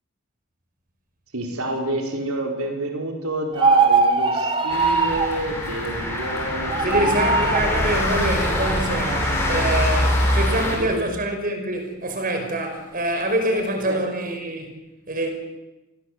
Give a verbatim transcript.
Sì, salve signor, benvenuto dallo stile del Sì, salve Davide, buonasera. Eh, cerchiamo di accorciare i tempi, ho fretta. Eh, avete dei pantaloni e dei